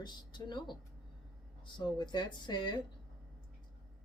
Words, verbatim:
to know. So with that said,